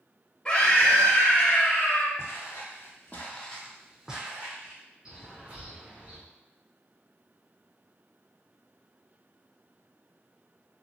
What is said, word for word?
(no speech)